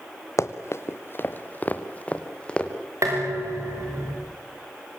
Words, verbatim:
(no speech)